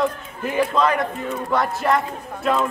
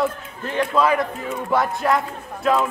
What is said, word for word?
He has quite a few, but Jeff, don't